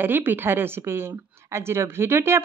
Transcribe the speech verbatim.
तरी पिठा रेसिपी। आज भिडियोटी